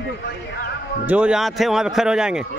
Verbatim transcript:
जो जहाँ थे वहाँ पे खड़े हो जाएंगे।